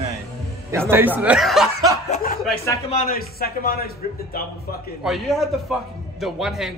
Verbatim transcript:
It's yeah, decent. Right, Sacamano's, Sacamano's ripped the double fucking... Oh, you had the fucking... The one hand...